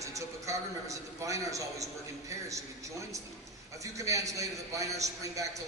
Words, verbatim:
So Picard remembers that the binars always work in pairs, so he joins them. A few commands later, the binars spring back to